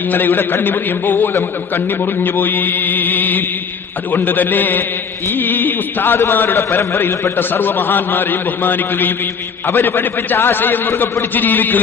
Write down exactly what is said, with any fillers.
ഇങ്ങനെയുടെ കണ്ണിമുറിയും പോലെ കണ്ണിമുറിഞ്ഞു പോയി. അതുകൊണ്ട് തന്നെ ഈ ഉസ്താദുമാരുടെ പരമ്പരയിൽപ്പെട്ട സർവ്വമഹാന്മാരെയും ബഹുമാനിക്കുകയും അവര് പഠിപ്പിച്ച ആശയം മുറുകെ പിടിച്ചു ജീവിക്കുകയും